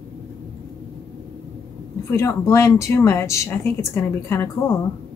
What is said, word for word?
If we don't blend too much, I think it's going to be kind of cool.